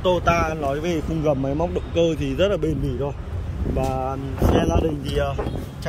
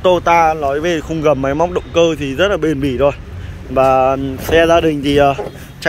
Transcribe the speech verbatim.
Toyota nói về khung gầm máy móc động cơ thì rất là bền bỉ thôi. Và xe gia đình thì uh,